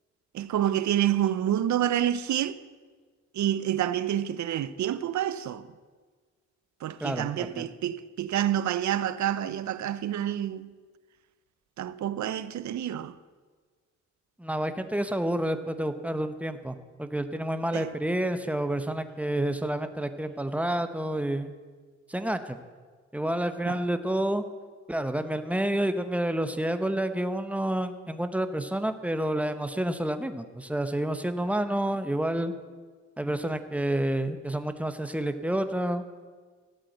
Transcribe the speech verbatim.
Es como que tienes un mundo para elegir y, y también tienes que tener el tiempo para eso. Porque Claro, también pi- también. pi- picando para allá, para acá, para allá, para acá, al final tampoco es entretenido. No, hay gente que se aburre después de buscar de un tiempo, porque tiene muy mala Eh, experiencia o personas que solamente la quieren para el rato y se enganchan. Igual al final de todo, claro, cambia el medio y cambia la velocidad con la que uno encuentra a la persona, pero las emociones son las mismas. O sea, seguimos siendo humanos, igual hay personas que, que son mucho más sensibles que otras,